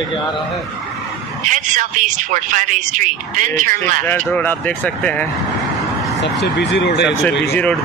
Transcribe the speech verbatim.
आ रहा है। Head southeast toward five A Street, then turn left। Road आप देख सकते हैं, सबसे बिजी रोड है, सबसे बिजी रोड